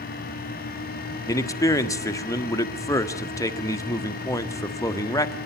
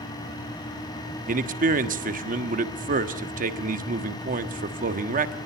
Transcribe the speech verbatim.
Inexperienced fishermen would at first have taken these moving points for floating wreckage.